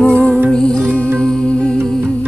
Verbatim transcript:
memory.